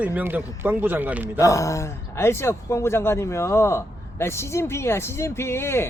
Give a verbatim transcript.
임명된 국방부 장관입니다. 아, 아저씨가 국방부 장관이면 나 시진핑이야, 시진핑.